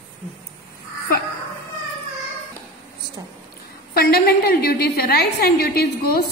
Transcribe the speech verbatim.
Fundamental duties, rights and duties goes